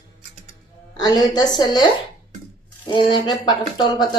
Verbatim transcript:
আলু এটা ছেলে এনেকৈ পাতল পাতল